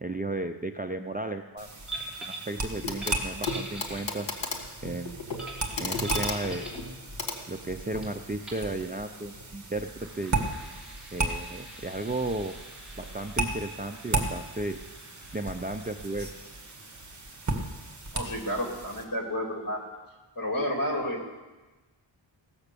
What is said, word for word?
el hijo de, de Caleb Morales. Un aspecto que tienen que tener bastante en cuenta eh, en este tema de lo que es ser un artista de vallenato, intérprete. Y, eh, es algo bastante interesante y bastante demandante a su vez. No, sí, claro, totalmente de acuerdo, hermano. Pero bueno, hermano,